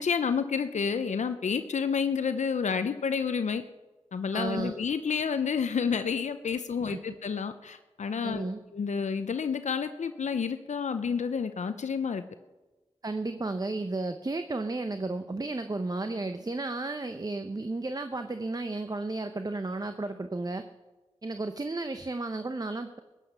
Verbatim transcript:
நிச்சயம் நமக்கு இருக்கு. ஏன்னா பேச்சுரிமைங்கிறது ஒரு அடிப்படை உரிமை. நம்மலாம் வந்து ஆ. வீட்லயே வந்து நெறைய பேசுவோம் எதிர்த்தலாம். ஆனா ம். இந்த இதெல்லாம் இந்த காலத்துல இப்படிலாம் இருக்கா? அப்படின்றது எனக்கு ஆச்சரியமா இருக்கு. கண்டிப்பாங்க. இத கேட்டோனே எனக்கு ரொம் அப்படியே எனக்கு ஒரு மாரி ஆயிடுச்சு. ஏன்னா, எ இங்கெல்லாம் பார்த்துட்டீங்கன்னா, என் குழந்தையா இருக்கட்டும், இல்ல நானா கூட இருக்கட்டுங்க. எனக்கு ஒரு சின்ன விஷயமா இருந்தா கூட நான்லாம்